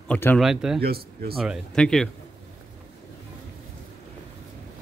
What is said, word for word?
Oh, turn right there? Yes, yes. All right, thank you.